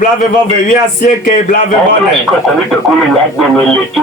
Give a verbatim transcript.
Blavevon vewi asye ke blavevon.